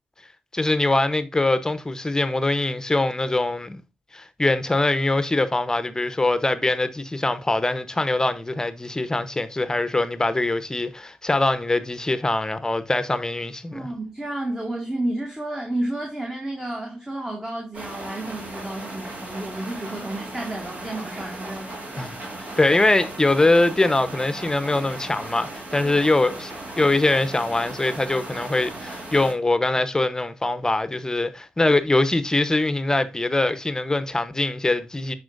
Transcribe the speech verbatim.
就是你玩那个中土世界摩托阴影是用那种远程的云游戏的方法，就比如说在别人的机器上跑，但是串流到你这台机器上显示，还是说你把这个游戏下到你的机器上，然后在上面运行呢？哦，这样子，我去，你这说的，你说前面那个说的好高级啊，我完全不知道是怎么操作，我就只会把它下载到电脑上，然后要跑。对，因为有的电脑可能性能没有那么强嘛，但是又有又有一些人想玩，所以他就可能会用我刚才说的那种方法，就是那个游戏其实是运行在别的性能更强劲一些的机器